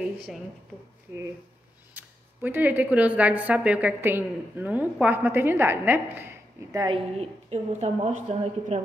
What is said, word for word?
gente, porque muita gente tem curiosidade de saber o que é que tem num quarto maternidade, né? E daí eu vou estar mostrando aqui pra